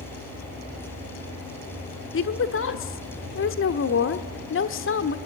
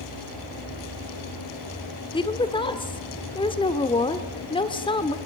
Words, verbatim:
Leave him with us. There is no reward, no sum